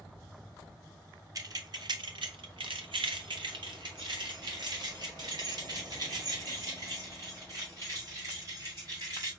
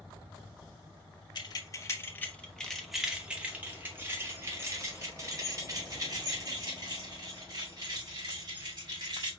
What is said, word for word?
(no speech)